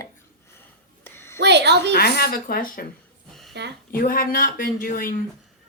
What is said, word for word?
Wait, I'll be... I have a question. Yeah? You have not been doing